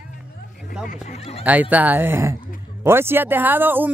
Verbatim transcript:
Ahí está. Eh. Hoy sí has dejado un